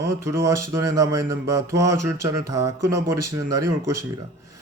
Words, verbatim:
두루와 시돈에 남아있는 바 도와줄 자를 다 끊어버리시는 날이 올 것입니다.